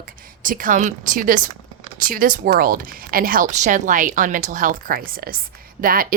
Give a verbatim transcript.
to come to this to this world and help shed light on mental health crisis. That